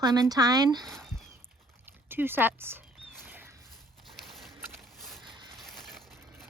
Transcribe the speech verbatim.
Clementine, two sets.